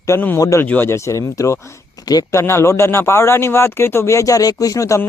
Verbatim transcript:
ટ્રેક્ટરનું model જોવા જશે મિત્રો. ટ્રેક્ટરના લોડરના પાવડાની વાત કરીએ તો બે હજાર એકવીસનું તમને